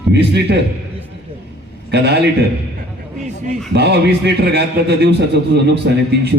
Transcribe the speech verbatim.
वीस लिटर का दहा लिटर? बाबा वीस लिटर घातलं तर दिवसाचं तुझं नुकसान आहे तीनशे